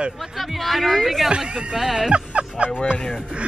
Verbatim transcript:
What's up, I, mean, I don't think I look the best. Alright, we're in here.